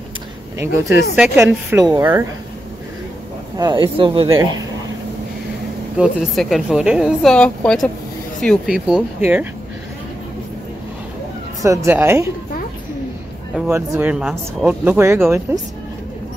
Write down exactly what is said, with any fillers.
And then go to the second floor. Uh, it's over there. Go to the second floor. There's uh, quite a few people here today. Everyone's wearing masks. Oh, look where you're going, please.